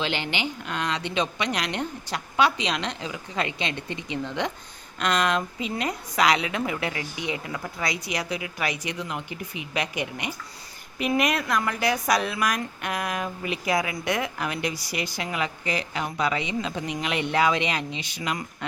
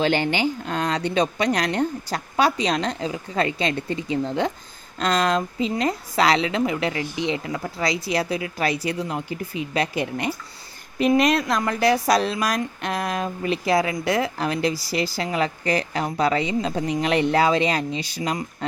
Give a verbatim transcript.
അതുപോലെ തന്നെ അതിൻ്റെ ഒപ്പം ഞാൻ ചപ്പാത്തിയാണ് ഇവർക്ക് കഴിക്കാൻ എടുത്തിരിക്കുന്നത്. പിന്നെ സാലഡും ഇവിടെ റെഡി ആയിട്ടുണ്ട്. അപ്പോൾ ട്രൈ ചെയ്യാത്തവർ ട്രൈ ചെയ്ത് നോക്കിയിട്ട് ഫീഡ്ബാക്ക് തരണേ. പിന്നെ നമ്മളുടെ സൽമാൻ വിളിക്കാറുണ്ട്, അവൻ്റെ വിശേഷങ്ങളൊക്കെ പറയും. അപ്പം നിങ്ങളെല്ലാവരെയും അന്വേഷണം